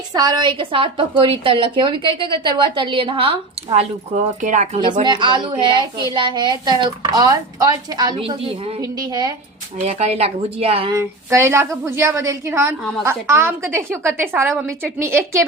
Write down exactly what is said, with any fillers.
सारा के साथ पकौड़ी तल रखे और कई कई तरुआ तल लिए ना। आलू को केरा का इसमें आलू है, केला है और और आलू का भिंडी है, करेला का भुजिया है, करेला का भुजिया बदल की धान आम के देखियो कते सारा मम्मी चटनी एक के